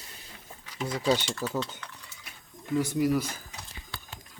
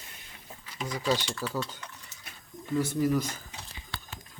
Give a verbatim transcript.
у заказчика тут плюс-мінус